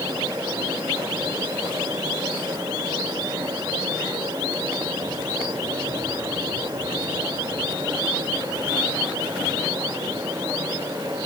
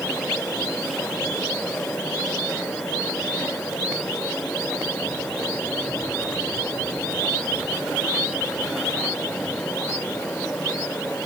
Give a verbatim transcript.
(no speech)